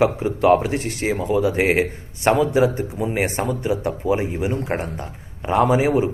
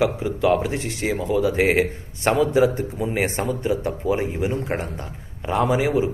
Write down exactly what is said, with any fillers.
பக்ருத்வா பிரதிசிஷ்யே மகோததே. சமுத்திரத்துக்கு முன்னே சமுத்திரத்தை போல இவனும் கடந்தான். ராமனே ஒரு